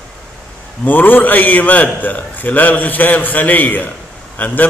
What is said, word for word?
مرور أي مادة خلال غشاء الخلية عندما